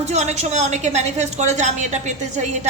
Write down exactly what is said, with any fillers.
অনেক সময় অনেকে ম্যানিফেস্ট করে যে আমি এটা পেতে চাই, এটা